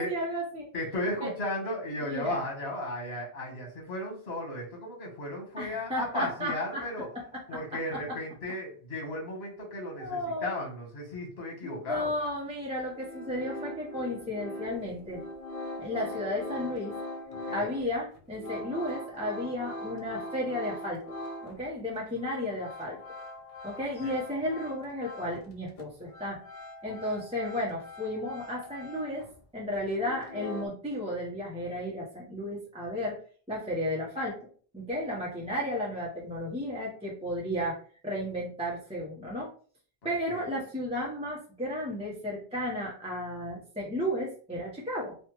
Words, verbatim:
Sí, algo así. Te estoy escuchando y yo, ya va, ya va, allá, allá se fueron solos. Esto como que fueron, fue a, a pasear, pero porque de repente llegó el momento que lo necesitaban. No sé si estoy equivocado. No, mira, lo que sucedió fue que coincidencialmente en la ciudad de San Luis había, en Saint Louis, había una feria de asfalto, ¿ok? De maquinaria de asfalto, ¿ok? Y ese es el rubro en el cual mi esposo está. Entonces, bueno, fuimos a Saint Louis. En realidad, el motivo del viaje era ir a Saint Louis a ver la feria del asfalto, ¿okay? La maquinaria, la nueva tecnología que podría reinventarse uno, ¿no? Pero la ciudad más grande cercana a Saint Louis era Chicago.